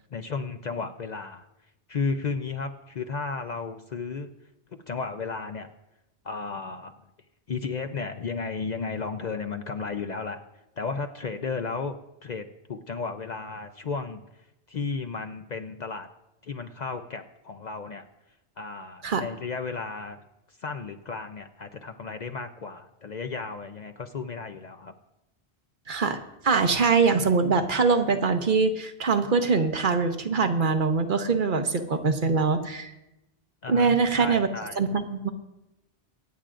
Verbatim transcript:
ในช่วงจังหวะเวลาคือคืออย่างนี้ครับคือถ้าเราซื้อทุกจังหวะเวลาเนี่ยอ่า อี ที เอฟ เนี่ยยังไงยังไงลองเทอมเนี่ยมันกำไรอยู่แล้วแหละแต่ว่าถ้าเทรดเดอร์แล้วเทรดถูกจังหวะเวลาช่วงที่มันเป็นตลาดที่มันเข้าแก็ปของเราเนี่ยอ่าในระค่ะยะเวลาสั้นหรือกลางเนี่ยอาจจะทำกำไรได้มากกว่าแต่ระยะยาวเนี่ยยังไงก็สู้ไม่ได้อยู่แล้วครับค่ะอ่าใช่อย่างสมมติแบบถ้าลงไปตอนที่ทรัมป์พูดถึงทาริฟที่ผ่านมาเนาะมันก็ขึ้นไปแบบสิบกว่าเปอร์เซ็นต์แล้วอ่าฮะแน่นะแค่ใช่ในเวใช่ ลาสั้น